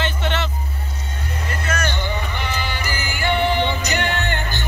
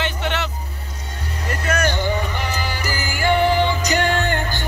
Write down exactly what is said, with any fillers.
इस तरफ